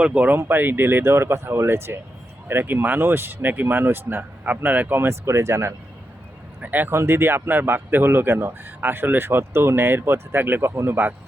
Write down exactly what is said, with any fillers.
গরম পানি ঢেলে দেওয়ার কথা বলেছে। এরা কি মানুষ নাকি মানুষ না? আপনারা কমেন্টস করে জানান। এখন দিদি আপনার ভাগতে হলো কেন? আসলে সত্য ন্যায়ের পথে থাকলে কখনো ভাগতে